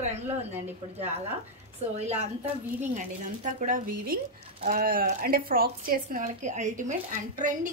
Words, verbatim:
Trend లో ఉందండి ఇప్పుడు చాలా. సో ఇలా అంతా వీవింగ్ అండి, ఇదంతా కూడా వీవింగ్. అంటే ఫ్రాక్స్ చేసుకునే వాళ్ళకి అల్టిమేట్ అండ్ ట్రెండింగ్